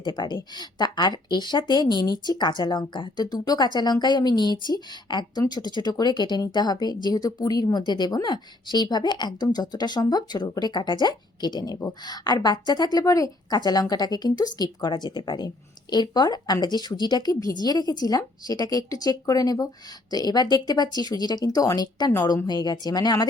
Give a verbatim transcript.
যেতে পারে। তা আর এর সাথে নিয়ে নিচ্ছি কাঁচা লঙ্কা। তো দুটো কাঁচা লঙ্কাই আমি নিয়েছি, একদম ছোট ছোট করে কেটে নিতে হবে, যেহেতু পুরির মধ্যে দেব না, সেইভাবে একদম যতটা সম্ভব ছোট করে কাটা যায় কেটে নেব। আর বাচ্চা থাকলে পরে কাঁচা লঙ্কাটাকে কিন্তু স্কিপ করা যেতে পারে। এরপর আমরা যে সুজিটাকে ভিজিয়ে রেখেছিলাম সেটাকে একটু চেক করে নেব। তো এবার দেখতে পাচ্ছি সুজিটা কিন্তু অনেকটা নরম হয়ে গেছে, মানে আমাদের